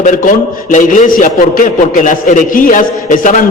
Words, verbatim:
ver con la iglesia. ¿Por qué? Porque las herejías estaban